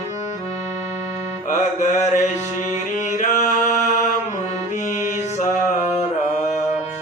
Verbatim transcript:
अगर श्री